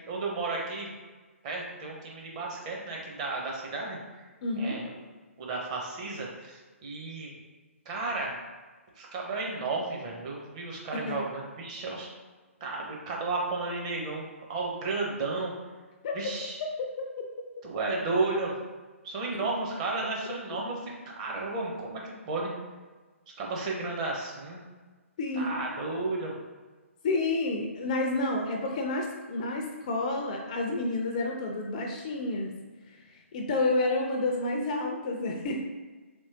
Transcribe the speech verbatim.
Onde eu moro aqui, é, tem um time de basquete, né, aqui da, da cidade, uhum. é, o da Facisa, e, cara, os cabos é enorme, velho. Eu vi os caras jogando, bicho, é os, tá, cada lapona de negão, ao grandão, bicho, tu é doido. São enormes os caras, né? São enormes. Eu fico, caramba, como é que pode os cabos ser grandes assim? Sim. Tá doido. Sim, mas não, é porque na, na escola as meninas eram todas baixinhas. Então eu era uma das mais altas.